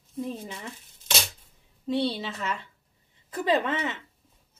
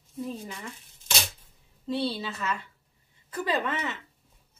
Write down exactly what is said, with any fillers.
นี่นะนี่นะคะคือแบบว่า